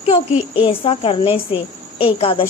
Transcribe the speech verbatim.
क्योंकि ऐसा करने से एकादशी